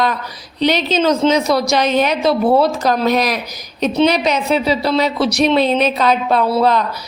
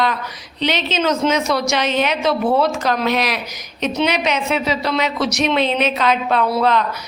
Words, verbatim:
लेकिन उसने सोचा यह तो बहुत कम है, इतने पैसे से तो मैं कुछ ही महीने काट पाऊंगा।